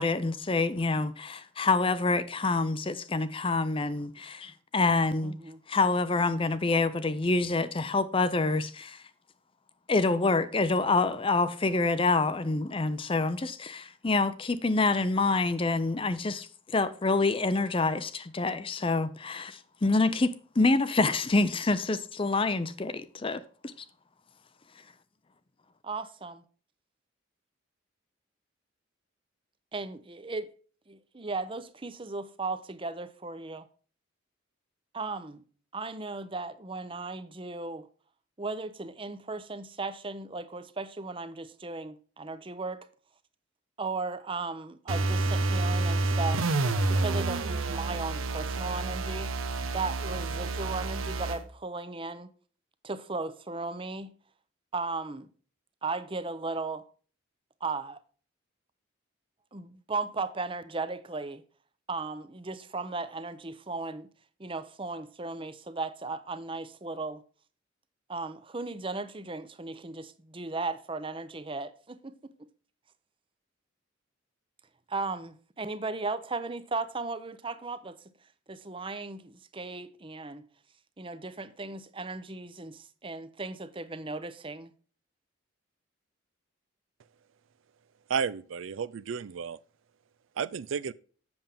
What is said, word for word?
it and say, you know, however it comes, it's going to come, and and Mm-hmm. however I'm going to be able to use it to help others, it'll work. It'll I'll, I'll figure it out, and and so I'm just, you know, keeping that in mind, and I just felt really energized today. So I'm going to keep manifesting since it's the Lion's Gate. So Awesome. And it, yeah, those pieces will fall together for you. Um, I know that when I do, whether it's an in-person session, like especially when I'm just doing energy work or um, a distant healing and stuff, because I don't use my own personal energy, that residual energy that I'm pulling in to flow through me, um, I get a little uh, bump up energetically, um, just from that energy flowing, you know, flowing through me. So that's a, a nice little, um, who needs energy drinks when you can just do that for an energy hit? um, anybody else have any thoughts on what we were talking about? That's this Lion's Gate and, you know, different things, energies and, s- and things that they've been noticing. Hi, everybody. I hope you're doing well. I've been thinking